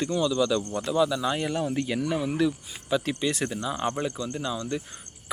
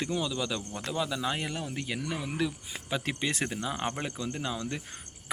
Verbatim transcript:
எல்லாத்துக்கும் உதவாத உதவாத நாயெல்லாம் வந்து என்னை வந்து பற்றி பேசுதுன்னா அவளுக்கு வந்து நான் வந்து